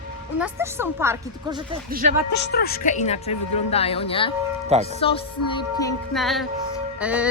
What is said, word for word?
U nas też są parki, tylko że te drzewa też troszkę inaczej wyglądają, nie? Tak. Sosny piękne. Yy...